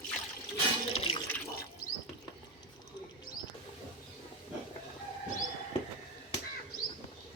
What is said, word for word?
(no speech)